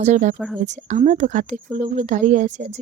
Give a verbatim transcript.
মজার ব্যাপার হয়েছে। আমরা তো কার্তিক পূর্ণিমায় দাঁড়িয়ে আছি আজ